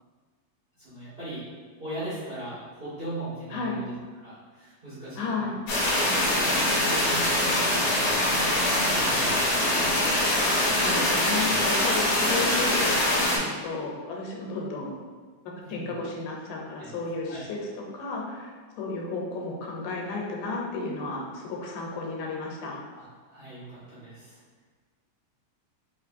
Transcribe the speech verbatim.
そのやっぱり親ですから、放っておくわけないはい。ですから、難しいとはい。そうですね。やっぱりそれだと、私もどんどん、なんか喧嘩腰になっちゃうから、はい。そういう施はい。設とか、そういう方向も考えないとなっていうのはすごく参考になりました。あ、はい、良かったです。